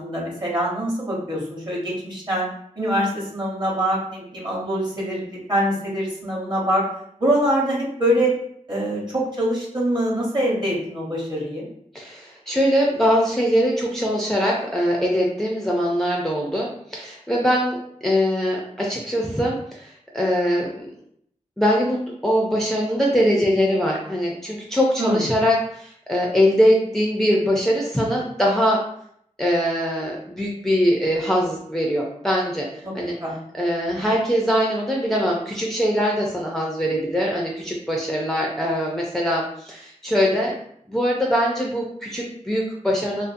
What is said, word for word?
Mesela nasıl bakıyorsun? Şöyle geçmişten üniversite sınavına bak, ne bileyim, Anadolu liseleri, fen liseleri sınavına bak. Buralarda hep böyle, eee, çok çalıştın mı? Nasıl elde ettin o başarıyı? Şöyle, bazı şeyleri çok çalışarak, eee, elde ettiğim zamanlar da oldu ve ben, eee, açıkçası, emm, bence mut o başarının da dereceleri var. Hani, çünkü çok Hımm. çalışarak, eee, elde ettiğin bir başarı sana daha, eee, büyük bir, eee, haz veriyor bence. Hani, Mutlaka. eee, herkes aynı mıdır bilemem. Küçük şeyler de sana haz verebilir. Hani, küçük başarılar. Eee, mesela şöyle Bu arada bence bu küçük büyük başarının